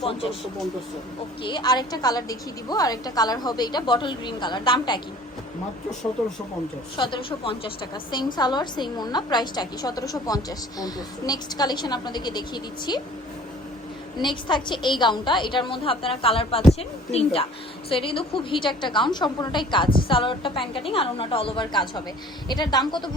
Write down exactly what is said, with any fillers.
পঞ্চাশশো পঞ্চাশশো। ওকে, আরেকটা কালার দেখিয়ে দিব, আরেকটা কালার হবে এটা বটল গ্রিন কালার, দামটা কি? মাত্র সতেরোশো পঞ্চাশ। সতেরোশো পঞ্চাশ টাকা, সেম সালোয়ার সেম ওড়না, প্রাইসটা কি? সতেরোশো পঞ্চাশ। নেক্সট কালেকশন আপনাদেরকে দেখিয়ে দিচ্ছি। নেক্সট থাকছে এই গাউনটা, এটার মধ্যে আপনারা কালার পাচ্ছেন তিনটা। সো এটা কিন্তু খুব হিট একটা গাউন, সম্পূর্ণটাই কাজ, সালোয়ারটা প্যান কাটিং আর ওড়নাটা অল ওভার কাজ হবে। এটার দাম কত?